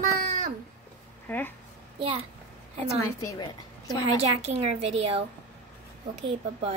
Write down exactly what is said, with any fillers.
Mom. Her? Yeah. Hi, That's Mom. my favorite. They're hijacking our video. Okay, bye-bye.